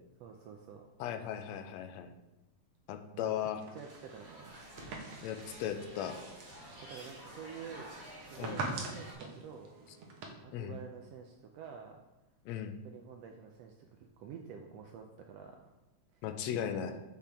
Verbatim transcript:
そうそうそう。はいはいはいはいはい。あったわ。めっちゃやってたからね。やってたやってた。だからなんかそういう選手たちの憧れの選手とか、うん、日本代表の選手とか結構見て僕も育ったから。間違いない。